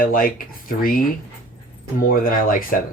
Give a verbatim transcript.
I like three more than I like seven.